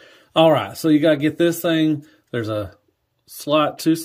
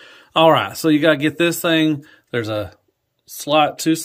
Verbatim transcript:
All right, so you got to get this thing. There's a slot, two